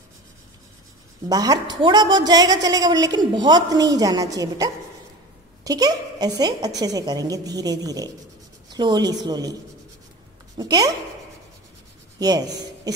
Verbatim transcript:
बाहर थोड़ा बहुत जाएगा चलेगा, लेकिन बहुत नहीं जाना चाहिए बेटा, ठीक है। ऐसे अच्छे से करेंगे, धीरे धीरे, स्लोली स्लोली, ओके, यस।